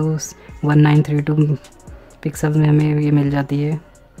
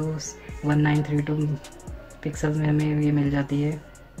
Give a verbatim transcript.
One nine three to pixel में हमें ये मिल जाती है।